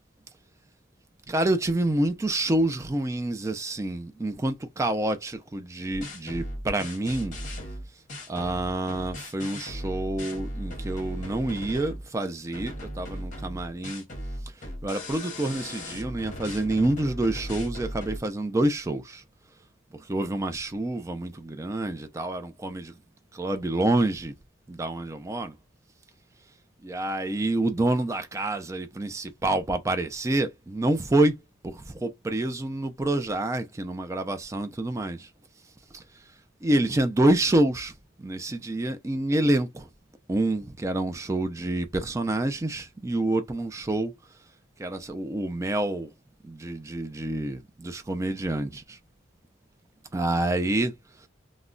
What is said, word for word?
Cara, eu tive muitos shows ruins, assim. Enquanto caótico de, de pra mim, uh, foi um show em que eu não ia fazer. Eu tava no camarim. Eu era produtor nesse dia, eu não ia fazer nenhum dos dois shows e acabei fazendo dois shows. Porque houve uma chuva muito grande e tal, era um comedy club longe da onde eu moro. E aí o dono da casa e principal para aparecer não foi, porque ficou preso no Projac, numa gravação e tudo mais. E ele tinha dois shows nesse dia em elenco. Um que era um show de personagens e o outro um show que era o, o mel de, de, de, dos comediantes. Aí